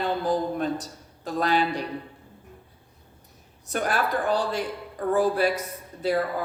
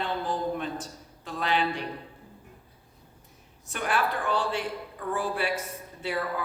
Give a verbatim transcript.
movement, the landing. So after all the aerobics, there are